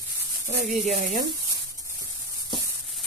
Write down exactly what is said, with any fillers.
Проверяем.